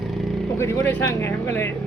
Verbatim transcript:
ปกติก็ได้ช่างไงมันก็เลย